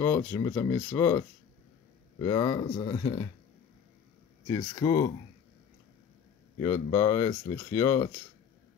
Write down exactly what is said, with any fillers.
ברכות, תשלמו את המצוות, ואז תזכו להיות בארץ, לחיות